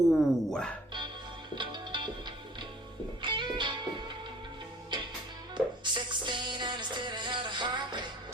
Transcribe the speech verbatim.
Ooh.